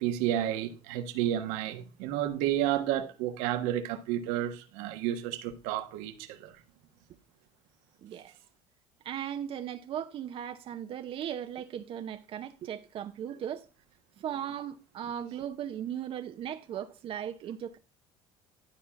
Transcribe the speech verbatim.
P C I, H D M I. You know, they are that vocabulary computers uh, uses to talk to each other. Yes. And uh, networking adds another layer like internet connected computers form uh, global neural networks like inter-